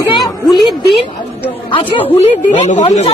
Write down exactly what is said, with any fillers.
আজকে হোলির দিন আজকে হোলির দিনে